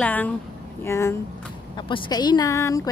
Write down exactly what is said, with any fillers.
lang. Yan. Tapos kainan.